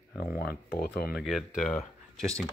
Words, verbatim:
I don't want both of them to get, uh, just in